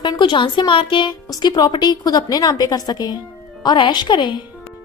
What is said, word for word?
Husband को जान से मार के उसकी प्रॉपर्टी खुद अपने नाम पे कर सके और ऐश करे।